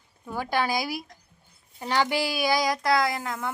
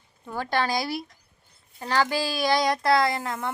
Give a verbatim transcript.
વટાણે આવી અને આ બે આયા હતા એના મામા